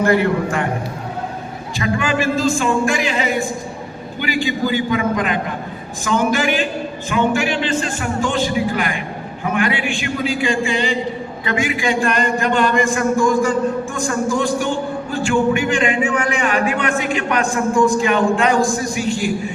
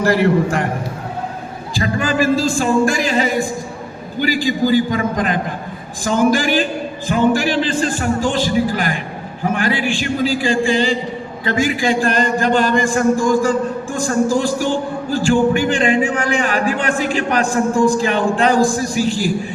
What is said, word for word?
सौंदर्य होता है। छठवां बिंदु सौंदर्य है इस पूरी की पूरी परंपरा का। सौंदर्य सौंदर्य में से संतोष निकला है। हमारे ऋषि मुनि कहते हैं, कबीर कहता है, जब आवे संतोष दर, तो संतोष तो उस झोपड़ी में रहने वाले आदिवासी के पास संतोष क्या होता है उससे सीखिए।